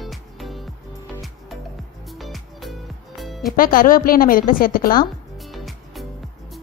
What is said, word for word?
இப்போ கருவேப்பிலையை நம்ம இதுக்கூட சேர்த்துக்கலாம்.